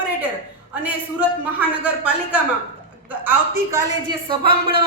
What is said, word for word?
corporator અને સુરત મહાનગરપાલિકામાં આવતીકાલે જે સભા મળવા